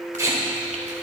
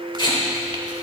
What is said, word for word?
(no speech)